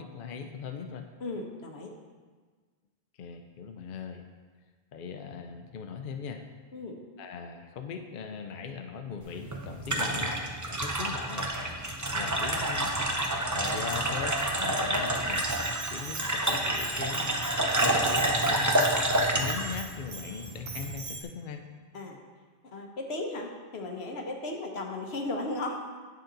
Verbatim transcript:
Là hay nhất, còn thơm nhất rồi. Ừm, đồng ý. Kê, hiểu rồi bạn ơi. Vậy, à, cho mình hỏi thêm nha, Ừm. là không biết, ờ, nãy là nói mùi vị đầu tiên là bạn thích chính bạn nè, rồi tiếng Anh, rồi, à, sau đó kiểu như, nhấm nháp khi mà bạn đang ăn, đang thưởng thức món ăn? À, ờ, cái tiếng hả? Thì mình nghĩ là cái tiếng mà chồng mình khen đồ ăn ngon.